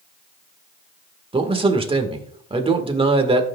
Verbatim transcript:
Don't misunderstand me. I don't deny that